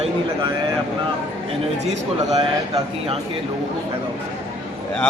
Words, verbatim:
नहीं लगाया है, अपना एनर्जीज़ को लगाया है ताकि यहाँ के लोगों को फ़ायदा हो सके।